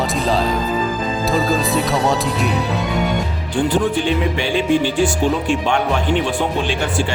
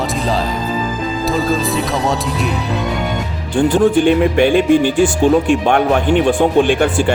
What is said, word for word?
live धड़कन शेखावाटी के झुंझुनू जिले में पहले भी निजी स्कूलों की बाल वाहिनी बसों को लेकर शिकायत